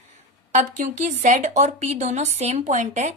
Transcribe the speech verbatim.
अब क्योंकि z और p दोनों सेम पॉइंट है